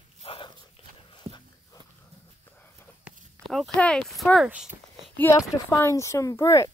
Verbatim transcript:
Okay, first, you have to find some bricks.